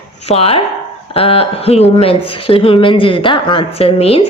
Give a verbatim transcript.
for uh, humans. So humans is the answer, means